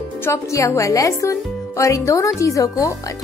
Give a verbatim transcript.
chop किया हुआ लहसुन और इन दोनों चीजों को